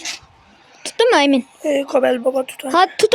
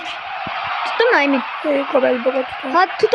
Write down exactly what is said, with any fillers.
Tuttun mu Emin? Ee, kabel baba tutar. Hadi tut.